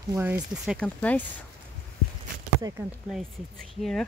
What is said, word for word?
Where is the second place? Second place, it's here.